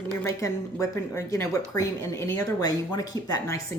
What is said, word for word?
when you're making whipping or, you know, whipped cream in any other way, you want to keep that nice and